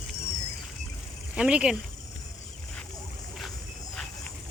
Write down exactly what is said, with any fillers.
American